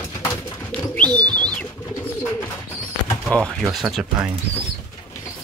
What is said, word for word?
Oh, you're such a pain.